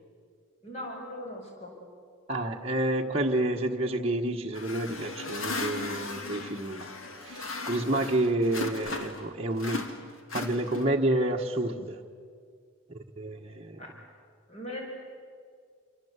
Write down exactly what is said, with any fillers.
No, non lo conosco. Eh, eh, quelli, se ti piace Guy Ritchie, secondo me ti piacciono anche quei film lì. Chris Maki è un fa delle commedie assurde. Eh, Me-